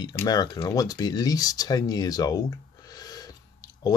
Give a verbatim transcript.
American. I want to be at least ten years old. I